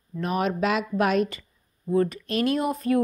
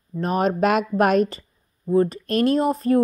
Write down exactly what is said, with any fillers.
nor backbite. Would any of you